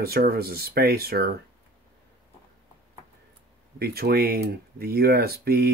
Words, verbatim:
serve as a spacer between the U S B